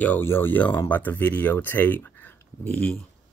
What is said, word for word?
Yo, yo, yo, I'm about to videotape me